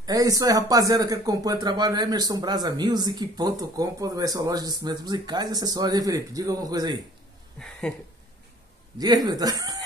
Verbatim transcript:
É isso aí, rapaziada que acompanha o trabalho do Emerson Brasa Music ponto com ponto br, sua loja de instrumentos musicais e acessórios. Aí, Felipe, diga alguma coisa aí. Diga, Felipe.